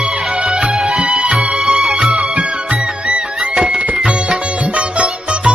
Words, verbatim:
(no speech)